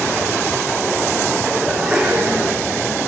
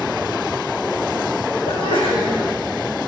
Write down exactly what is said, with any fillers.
(no speech)